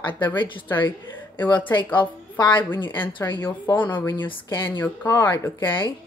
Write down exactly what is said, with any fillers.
at the register, it will take off five when you enter your phone or when you scan your card, okay?